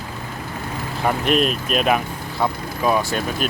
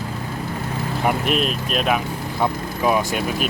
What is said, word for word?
คันที่เกียร์ดังครับก็เสร็จเป็นที่